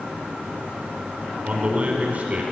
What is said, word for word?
On the way exit.